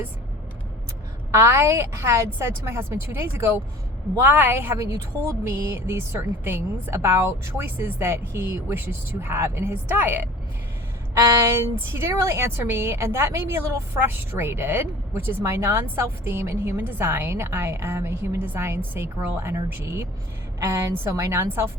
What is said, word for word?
I had said to my husband two days ago, why haven't you told me these certain things about choices that he wishes to have in his diet? And he didn't really answer me, and that made me a little frustrated, which is my non-self theme in human design. I am a human design sacral energy, and so my non-self